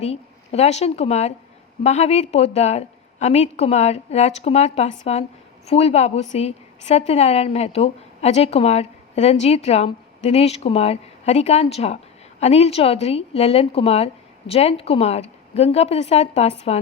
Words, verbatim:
Roshan Kumar, Mahavir Poddar, Amit Kumar, राजकुमार Paswan, फूल Babu Singh, Satyanarayan Mahato, Ajay Kumar, Ranjit Ram, Dinesh Kumar, Harikant Jha, Anil Chaudhary, Lalan Kumar, Jayant Kumar, Ganga Prasad Paswan,